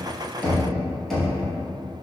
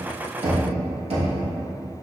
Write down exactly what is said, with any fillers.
(no speech)